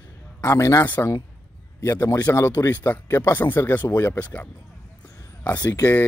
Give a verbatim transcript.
amenazan y atemorizan a los turistas que pasan cerca de su boya pescando. Así que